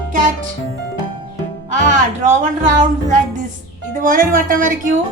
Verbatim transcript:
cat. Ah, draw one round like this. ഇതുപോലെ ഒരു വട്ടം വരയ്ക്കൂ.